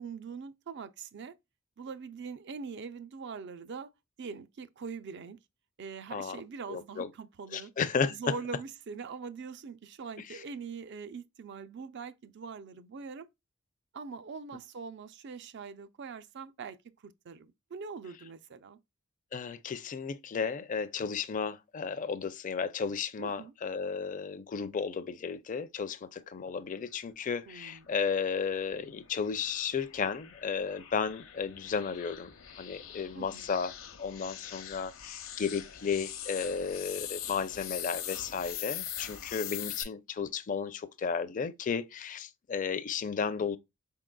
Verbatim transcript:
umduğunun tam aksine bulabildiğin en iyi evin duvarları da diyelim ki koyu bir renk. Eee, her A! şey biraz Yok, daha yok. kapalı, zorlamış seni ama diyorsun ki şu anki en iyi, eee, ihtimal bu. Belki duvarları boyarım ama olmazsa olmaz şu eşyayı da koyarsam belki kurtarırım. Bu ne olurdu mesela? Eee, kesinlikle, eee, çalışma, eee, odası veya Hı çalışma, hı. eee, grubu olabilirdi, çalışma takımı olabilirdi. Çünkü, Hımm. eee, çalışırken, eee, ben, eee, düzen arıyorum. Hani, eee, Hı hı. masa, ondan sonra gerekli, eee, malzemeler vs. Çünkü benim için çalışma alanı çok değerli ki, eee, işimden dol